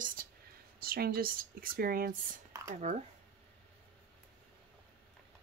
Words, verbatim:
strangest experience ever.